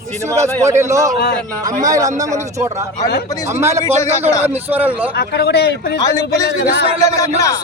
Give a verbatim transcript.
అమ్మాయిలు అందంగా ఉంది చూడరా, అమ్మాయిల నిస్వరంలో అక్కడ కూడా